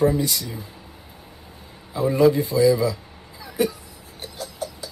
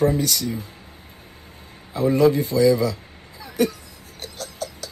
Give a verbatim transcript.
promise you, I will love you forever.